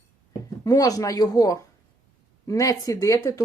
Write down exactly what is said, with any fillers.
Можна його не цідити,